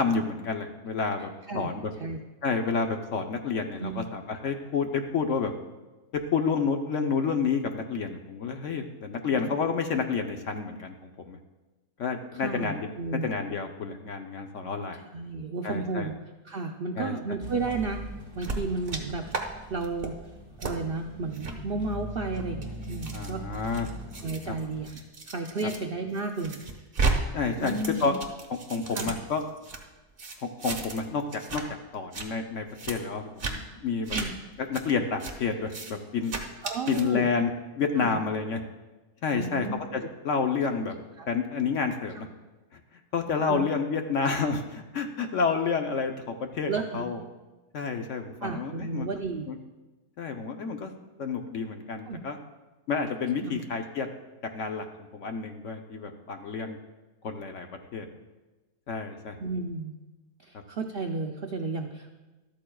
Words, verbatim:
ทำอยู่เหมือนกันแหละ เวลาแบบใสอนแบบ ช่ ๆ ใช่ เวลาแบบสอนนักเรียนเนี่ย เราก็อืม สามารถให้พูด ได้พูดว่าแบบ ได้พูดร่วงนู้น เรื่องนู้นเรื่องนี้กับนักเรียน ผมก็เลย เฮ้ย แต่นักเรียนเขาก็ไม่ใช่นักเรียนในชั้นเหมือนกันของผมอะ ก็คน่า่ะ จะงาน ด อืน่าจะม งานเดียวกับคุณแหละ งาน งานสอนออนไลใชน์ ่ work ใfrom ช่ home ค่ะ มันๆ ก็ ใชม่ ันๆ ช่วยได้นะ บางทีมันเหมือนแบบเรา อะไรนะ เหมือนเมาท์ ๆ ไป อะไรอย่างเงี้ย อืม อา ก็ไว้ใคร รับ เรียน คลายเครีครยับ ดไปได้มากเลย ใช่ ๆ คือตอน ของ ของผคม่ะ ะ ก็ ของ ของผมอะ นอกจาก นอกจากสอนใน ในประเทศแล้ว มีแบบ นัก นักเรียนต่างประเทศด้วย แบบฟิน อ๋อ ฟินแลนด์ เวียดคน่าม ะ อะไรเงี้ย ใอืช่ ๆ เขาก็จะม เล่าเรื่องแบบ ค่อัะ น อันนี้งานเสริมนะ เขาจะเล่าเรื่องเวียด นาม เล่าเรื่องอะไรของประเทศเลิศนของเขา ะ ใช่ ๆ ผมคฟั่งะ แล้ว เอ๊ะ มัน ถือว่าดี มัน ใช่ ผมว่า เอ๊ะ มันก็สนุกดีเหมือนกัน แต่ก็มันอาจจะเป็นวิธีคลายเครียดจากงานหลักของผมอันหนึ่งด้วย ที่แบบฟังเรื่องคนหลาย ๆ ประเทศ ใช่ ๆ อืม ครับ เข้าใจเลย เข้าใจเลย อย่าง